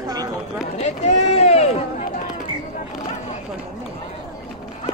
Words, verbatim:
Come.